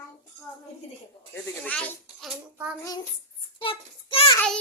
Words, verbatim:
এদিকে দেখে like and comment subscribe